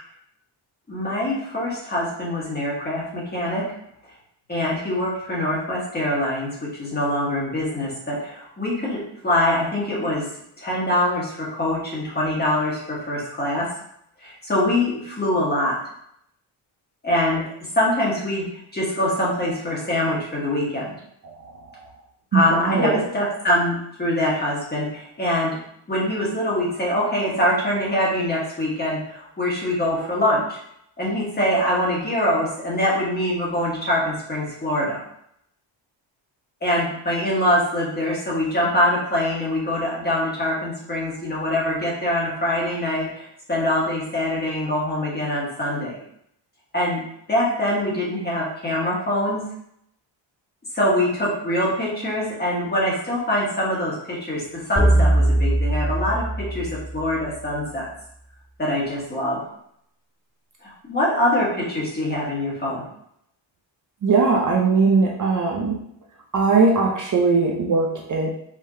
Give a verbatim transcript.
My first husband was an aircraft mechanic, and he worked for Northwest Airlines, which is no longer in business, but we could fly, I think it was ten dollars for coach and twenty dollars for first class. So we flew a lot. And sometimes we just go someplace for a sandwich for the weekend. Um, I have a stepson through that husband, and when he was little, we'd say, okay, it's our turn to have you next weekend. Where should we go for lunch? And he'd say, I want a gyros, and that would mean we're going to Tarpon Springs, Florida. And my in-laws live there, so we jump on a plane and we go to, down to Tarpon Springs, you know, whatever, get there on a Friday night, spend all day Saturday, and go home again on Sunday. And back then we didn't have camera phones, so we took real pictures, and when I still find some of those pictures, the sunset was a big thing. I have a lot of pictures of Florida sunsets that I just love. What other pictures do you have in your phone? Yeah, I mean, um, I actually work at